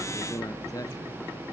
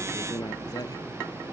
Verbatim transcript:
Itulah, Fajar.